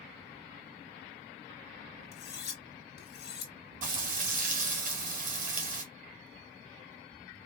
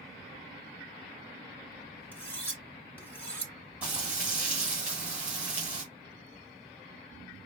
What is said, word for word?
(no speech)